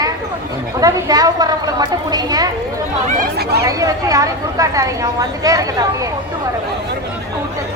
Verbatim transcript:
உதவி தேவைப்படுறவங்களுக்கு மட்டும் முடியுங்க. கையை வச்சு யாரையும் குறுக்காட்டாதீங்க. அவங்க வந்துட்டே இருக்கட்டும் அப்படியே.